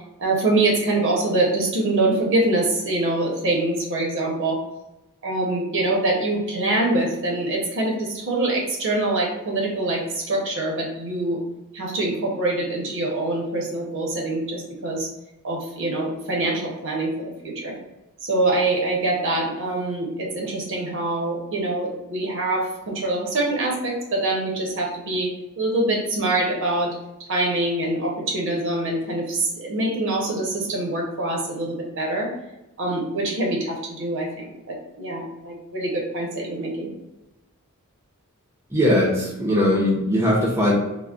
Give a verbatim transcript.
Uh, for me, it's kind of also the, the student loan forgiveness, you know, things, for example, um, you know, that you plan with, and it's kind of this total external, like political, like structure, but you have to incorporate it into your own personal goal setting just because of, you know, financial planning for the future. So I, I get that. Um, it's interesting how, you know, we have control of certain aspects, but then we just have to be a little bit smart about timing and opportunism and kind of s- making also the system work for us a little bit better, um, which can be tough to do, I think. But yeah, like really good points that you're making. Yeah, it's you know, you you have to find